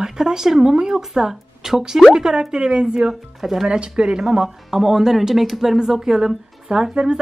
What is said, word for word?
Arkadaşlarım bu mu yoksa? Çok şirin bir karaktere benziyor. Hadi hemen açıp görelim ama ama ondan önce mektuplarımızı okuyalım. Zarflarımızı